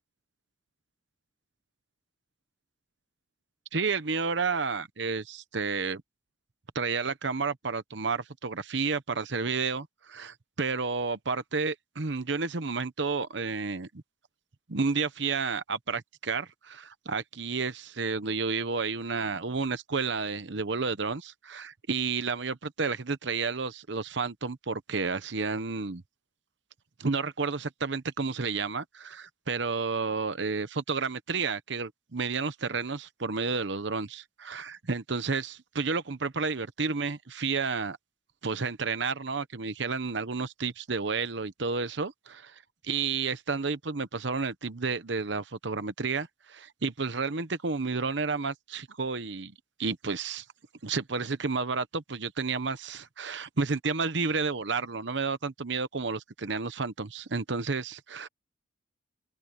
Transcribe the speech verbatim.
Sí, el mío era, este, traía la cámara para tomar fotografía, para hacer video, pero aparte, yo en ese momento, eh, un día fui a, a practicar. Aquí es eh, donde yo vivo, hay una, hubo una escuela de, de vuelo de drones y la mayor parte de la gente traía los, los Phantom porque hacían, no recuerdo exactamente cómo se le llama, pero eh, fotogrametría, que medían los terrenos por medio de los drones. Entonces, pues yo lo compré para divertirme, fui a, pues a entrenar, ¿no? A que me dijeran algunos tips de vuelo y todo eso. Y estando ahí, pues me pasaron el tip de, de la fotogrametría. Y pues realmente como mi dron era más chico y, y pues se parece que más barato, pues yo tenía más, me sentía más libre de volarlo, no me daba tanto miedo como los que tenían los Phantoms. Entonces,